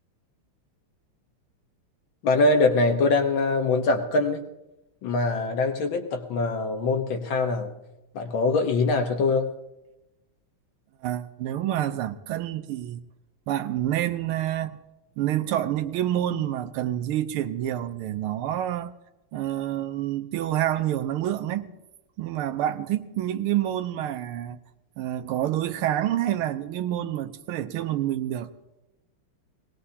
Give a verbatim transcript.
Bạn ơi, đợt này tôi đang à, muốn giảm cân ấy, mà đang chưa biết tập mà môn thể thao nào. Bạn có gợi ý nào cho tôi không? À, nếu mà giảm cân thì bạn nên à, nên chọn những cái môn mà cần di chuyển nhiều để nó ờ, tiêu hao nhiều năng lượng ấy. Nhưng mà bạn thích những cái môn mà ờ, có đối kháng hay là những cái môn mà có thể chơi một mình được?